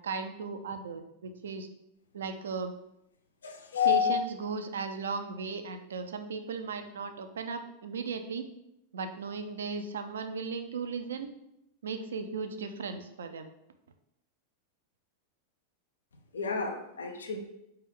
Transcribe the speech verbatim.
kind to others, which is like uh, patience goes as long way, and uh, some people might not open up immediately, but knowing there is someone willing to listen makes a huge difference for them. Yeah, actually.